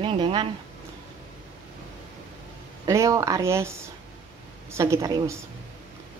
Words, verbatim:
dengan Leo, Aries, Sagittarius.